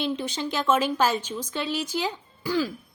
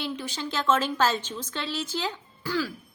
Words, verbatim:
Intuition के according पायल choose कर लीजिए।